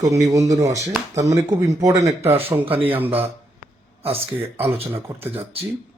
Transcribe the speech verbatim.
নিবন্ধনও আসে। তার মানে খুব ইম্পর্টেন্ট একটা সংখ্যা নিয়ে আমরা আজকে আলোচনা করতে যাচ্ছি।